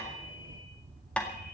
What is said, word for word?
(no speech)